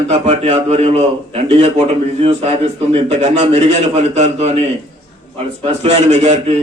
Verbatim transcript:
Janata party ఆధ్వర్యంలో NDA కూటమి విజయం సాధిస్తుంది. ఇంతకన్నా మెరుగైన ఫలితాలతో అని వాళ్ళు స్పష్టమైన మెజారిటీ